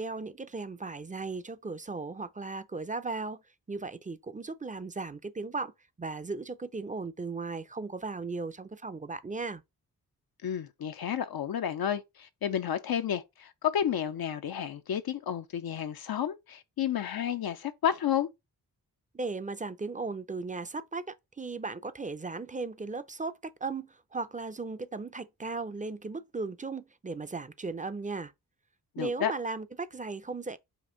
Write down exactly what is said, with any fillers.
Treo những cái rèm vải dày cho cửa sổ hoặc là cửa ra vào, như vậy thì cũng giúp làm giảm cái tiếng vọng và giữ cho cái tiếng ồn từ ngoài không có vào nhiều trong cái phòng của bạn nha. Ừm, nghe khá là ổn đấy bạn ơi. Vậy mình hỏi thêm nè, có cái mẹo nào để hạn chế tiếng ồn từ nhà hàng xóm khi mà hai nhà sát vách không? Để mà giảm tiếng ồn từ nhà sát vách á, thì bạn có thể dán thêm cái lớp xốp cách âm hoặc là dùng cái tấm thạch cao lên cái bức tường chung để mà giảm truyền âm nha. Được Nếu đó. mà làm cái vách dày không dễ